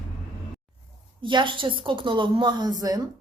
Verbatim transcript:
Я ще скокнула в магазин.